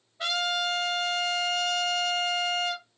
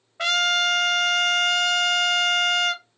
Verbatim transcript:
(no speech)